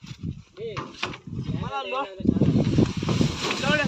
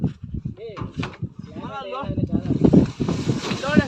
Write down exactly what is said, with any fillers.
Mana lo? Lo le.